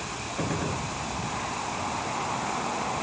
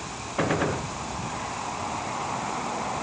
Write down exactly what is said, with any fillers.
(no speech)